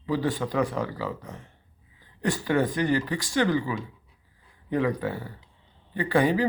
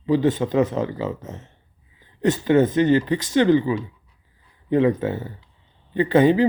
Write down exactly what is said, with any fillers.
बुद्ध सत्रह साल का होता है। इस तरह से ये फिक्स है बिल्कुल। ये लगता है कि कहीं भी